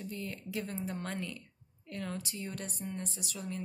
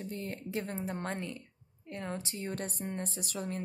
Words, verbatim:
to be giving the money, you know, to you doesn't necessarily mean